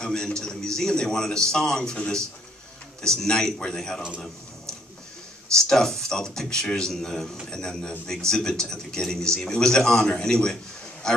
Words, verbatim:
come into the museum. They wanted a song for this this night where they had all the stuff, all the pictures, and the and then the, the exhibit at the Getty Museum. It was their honor. Anyway, I